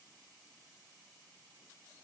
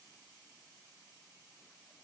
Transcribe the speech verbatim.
(no speech)